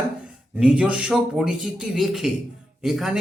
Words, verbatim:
নিজস্ব পরিচিতি রেখে এখানে